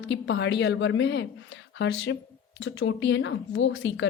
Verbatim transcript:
की पहाड़ी अलवर में है। हर्ष जो चोटी है ना वो सीकर